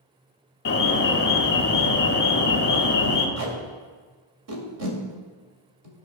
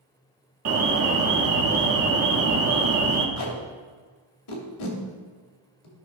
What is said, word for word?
(no speech)